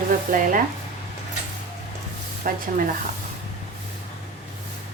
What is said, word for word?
கருவேப்பிலையில் பச்சை மிளகாய்